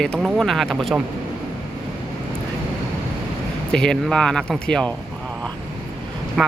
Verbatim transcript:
ตรงนู้นนะฮะท่านผู้ชมจะเห็นว่านักท่องเที่ยวมา